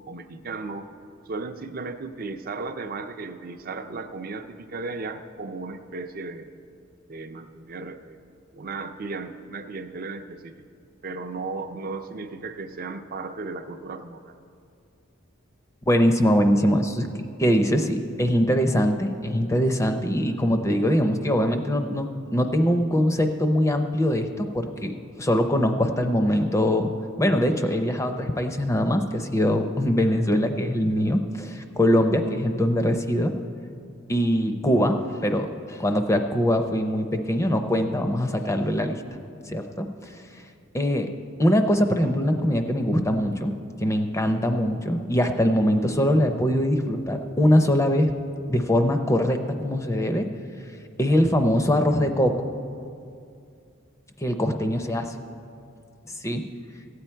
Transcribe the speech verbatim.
o mexicano suelen simplemente utilizar la temática y utilizar la comida típica de allá como una especie de, de mantener una, client, una clientela en específico, pero no, no significa que sean parte de la cultura como tal. Buenísimo, buenísimo. Eso que, que dices, sí, es interesante, es interesante y como te digo, digamos que obviamente no, no, no tengo un concepto muy amplio de esto porque solo conozco hasta el momento, bueno, de hecho he viajado a tres países nada más, que ha sido Venezuela, que es el mío, Colombia, que es en donde resido, y Cuba, pero cuando fui a Cuba fui muy pequeño, no cuenta, vamos a sacarlo en la lista, ¿cierto? Eh, una cosa, por ejemplo, una comida que me gusta mucho, que me encanta mucho y hasta el momento solo la he podido disfrutar una sola vez de forma correcta como se debe, es el famoso arroz de coco que el costeño se hace, ¿sí?